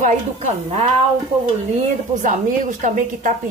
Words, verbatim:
Aí do canal, povo lindo, pros amigos também que tá pedindo.